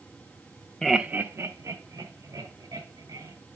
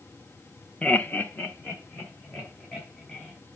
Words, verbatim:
(no speech)